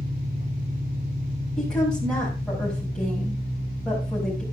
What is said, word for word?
He comes not for earthly gain, but for the